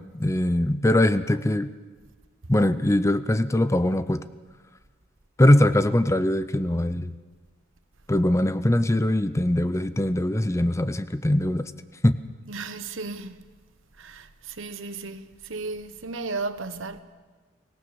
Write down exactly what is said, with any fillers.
Eh, pero hay gente que, bueno, y yo casi todo lo pago a una cuota. Pero está el caso contrario de que no hay, pues, buen manejo financiero y te endeudas y te endeudas y ya no sabes en qué te endeudaste. Ay, sí, sí, sí, sí, sí, sí me ha llegado a pasar.